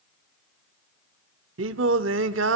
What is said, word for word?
People think I'm